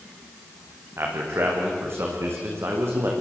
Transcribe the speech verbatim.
After traveling for some distance, I was late.